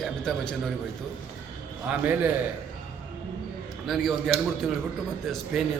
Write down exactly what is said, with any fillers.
ಅಮಿತಾಬ್ ಬಚ್ಚನ್ ಅವ್ರಿಗೆ ಹೋಯಿತು. ಆಮೇಲೆ ನನಗೆ ಒಂದು ಎರಡು ಮೂರು ತಿಂಗಳು ಬಿಟ್ಟು ಮತ್ತೆ ಸ್ಪೇನ್